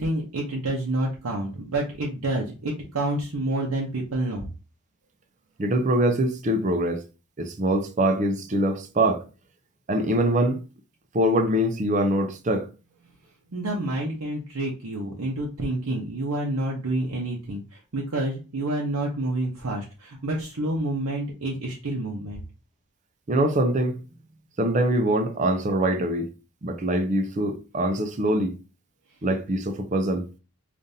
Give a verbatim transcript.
think it does not count, but it does. It counts more than people know. Little progress is still progress. A small spark is still a spark. And even one forward means you are not stuck. The mind can trick you into thinking you are not doing anything because you are not moving fast, but slow movement is still movement. You know something? Sometimes we won't answer right away, but life gives you answer slowly, like piece of a puzzle.